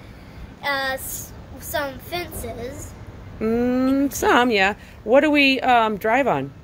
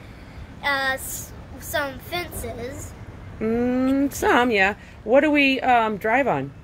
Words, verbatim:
Uh, some fences. Mm, some, yeah. What do we um, drive on?